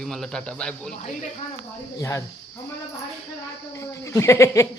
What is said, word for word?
मला tata bye बोल यार